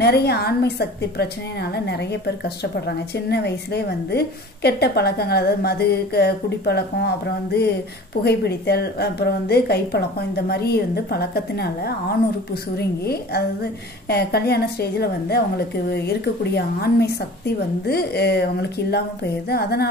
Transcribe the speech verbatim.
நிறைய ஆண்மை சக்தி பிரச்சனைனால நிறைய பேர் கஷ்டப்படுறாங்க. சின்ன வயசுலேயே வந்து கெட்ட பழக்கங்கள், அதாவது மது, குடிப்பழக்கம், அப்புறம் வந்து புகைப்பிடித்தல், அப்புறம் வந்து கைப்பழக்கம், இந்த மாதிரி வந்து பழக்கத்தினால ஆணுறுப்பு சுருங்கி, அதாவது கல்யாண ஸ்டேஜில் வந்து அவங்களுக்கு இருக்கக்கூடிய ஆண்மை சக்தி வந்து அவங்களுக்கு இல்லாமல் போயிடுது. அதனால்